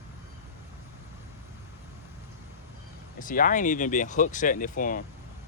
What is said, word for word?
And see, I ain't even been hook setting it for him.